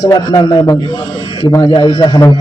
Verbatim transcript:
वाटणार नाही मग की माझ्या आईचा हलव